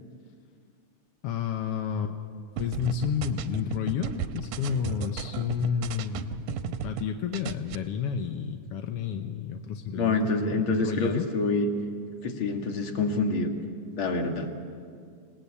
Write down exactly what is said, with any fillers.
Ah, pues no es un, un rollo, esto es un platillo creo que de, de harina y carne y otros No, ingredientes entonces, entonces creo que rollados. estoy, que estoy entonces confundido, la verdad.